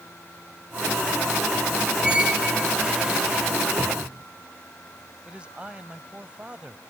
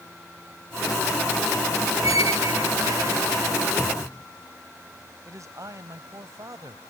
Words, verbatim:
But his eye and my poor father.